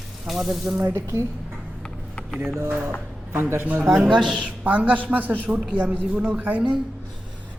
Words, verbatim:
আমাদের জন্য এটা কি? এটা হলো পাঙ্গাস মাছ। পাঙ্গাস পাঙ্গাস মাছের শুটকি আমি জীবনেও খাই নাই,